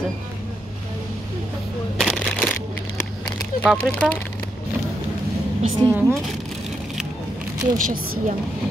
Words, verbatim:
Паприка. Угу. Я сейчас съем.